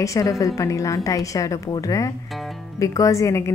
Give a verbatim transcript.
Eye shadow fill பண்ணிடலாம். Eye shadow போடுறேன் because எனக்கு